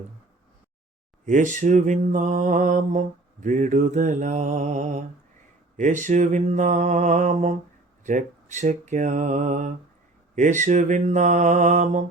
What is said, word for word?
യേശുവിൻ നാമം വിടുതല, യേശുവിൻ നാമം രക്ഷയ്ക്ക, യേശുവിൻ നാമം